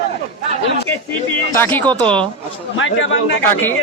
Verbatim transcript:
টাকি কত? টাকি